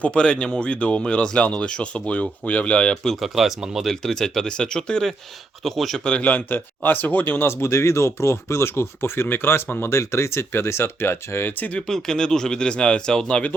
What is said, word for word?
В попередньому відео ми розглянули, що собою уявляє пилка Крайсман модель тридцять п'ятдесят чотири. Хто хоче, перегляньте. А сьогодні у нас буде відео про пилочку по фірмі Крайсман модель тридцять п'ятдесят п'ять. Ці дві пилки не дуже відрізняються одна від